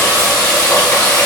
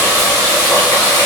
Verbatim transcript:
(no speech)